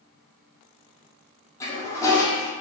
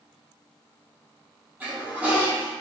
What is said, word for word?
(no speech)